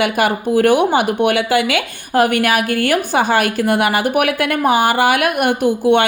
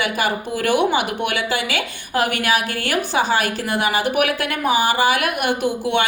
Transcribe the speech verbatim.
കർപ്പൂരവും അതുപോലെ തന്നെ വിനാഗിരിയും സഹായിക്കുന്നതാണ്. അതുപോലെ തന്നെ മാറാല തൂക്കുവാൻ